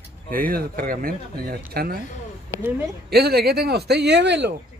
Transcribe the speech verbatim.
Le dice su cargamento, señora Chana. ¿Eso de qué tenga usted? Llévelo.